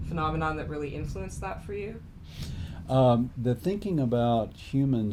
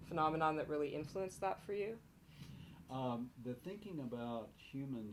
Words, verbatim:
phenomenon that really influenced that for you? Um, the thinking about humans